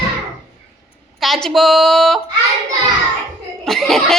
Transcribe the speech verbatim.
કાચબો